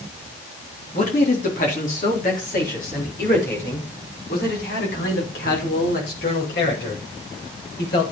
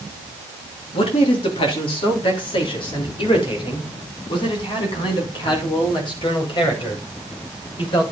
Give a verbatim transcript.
What made his depression so vexatious and irritating was that it had a kind of casual, external character. He felt